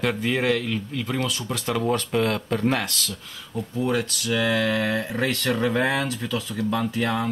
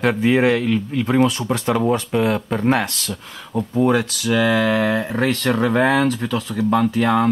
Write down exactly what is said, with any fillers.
per dire il, il primo Super Star Wars per, per N E S, oppure c'è Racer Revenge piuttosto che Bounty Hunter